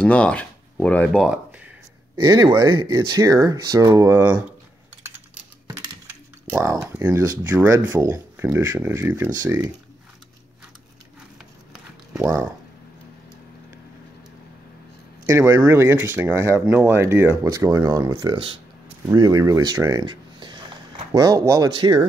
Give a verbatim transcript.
not what I bought. Anyway, it's here, so uh, wow, in just dreadful condition, as you can see. Wow. Anyway, really interesting. I have no idea what's going on with this. Really, really strange. Well, while it's here,